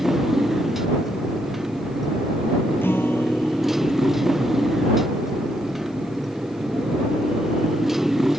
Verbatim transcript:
(no speech)